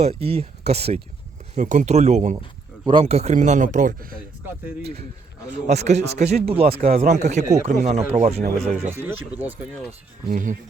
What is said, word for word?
І косить контрольовано в рамках кримінального провадження. А скажіть, скажіть, будь ласка, в рамках якого кримінального провадження ви заїжджаєте? Будь ласка, не вас.